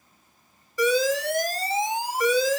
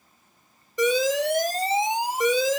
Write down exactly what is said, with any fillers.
(no speech)